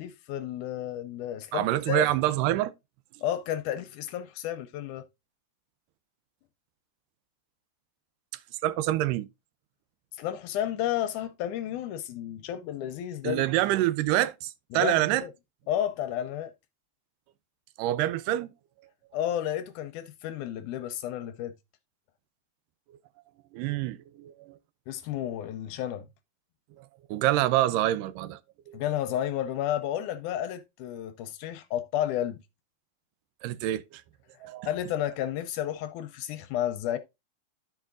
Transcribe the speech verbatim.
تأليف ال ال إسلام عملته وهي حسام. عندها زهايمر؟ اه كان تأليف إسلام حسام الفيلم ده. اسلام حسام ده مين؟ إسلام حسام ده صاحب تميم يونس الشاب اللذيذ ده اللي بيعمل الفيديوهات بتاع بيعمل الاعلانات. اه بتاع الإعلانات. هو بيعمل فيلم؟ اه لقيته كان كاتب فيلم اللبلبة السنة اللي فاتت امم اسمه الشنب. وجالها بقى زهايمر بعدها. جالها زهايمر. ما بقول لك بقى، قالت آه، تصريح قطع لي قلبي. قالت ايه؟ قالت انا كان نفسي اروح اكل فسيخ مع الزعيم